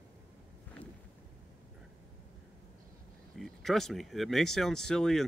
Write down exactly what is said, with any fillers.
Trust me, it may sound silly and